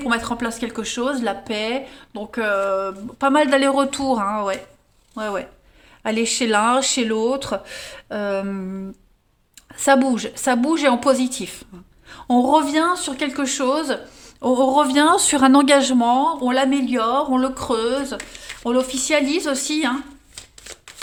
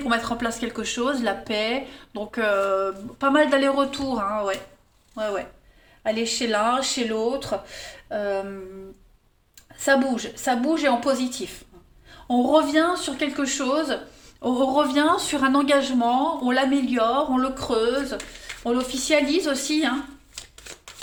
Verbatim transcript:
pour mettre en place quelque chose, la paix. Donc euh, pas mal d'allers-retours, hein, ouais. Ouais, ouais. Aller chez l'un, chez l'autre. Euh, ça bouge, ça bouge et en positif. On revient sur quelque chose, on revient sur un engagement, on l'améliore, on le creuse, on l'officialise aussi, hein.